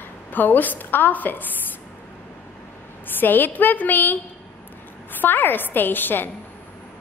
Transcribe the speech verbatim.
Post office. Say it with me. Fire station.